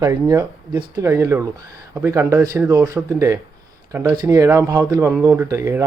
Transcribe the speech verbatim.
കഴിഞ്ഞ ജസ്റ്റ് കഴിഞ്ഞല്ലേ ഉള്ളൂ. അപ്പോൾ ഈ കണ്ടകശനി ദോഷത്തിൻ്റെ കണ്ടകശനി ഏഴാം ഭാവത്തിൽ വന്നതുകൊണ്ടിട്ട് ഏഴാം